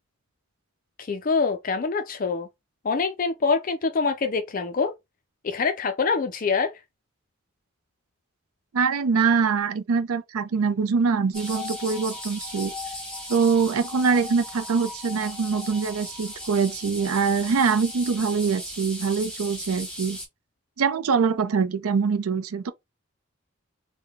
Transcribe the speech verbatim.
কি গো, কেমন আছো? অনেকদিন পর কিন্তু তোমাকে দেখলাম গো। এখানে থাকো না বুঝি আর? আরে না, এখানে তো আর থাকি না, বুঝো না, জীবন তো পরিবর্তনশীল। তো এখন আর এখানে থাকা হচ্ছে না, এখন নতুন জায়গায় শিফট করেছি। আর হ্যাঁ, আমি কিন্তু ভালোই আছি, ভালোই চলছে আর কি। যেমন চলার কথা আর কি তেমনই চলছে তো।